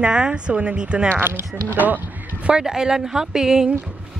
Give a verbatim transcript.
Na, so nandito na ang aming sundo for the island hopping.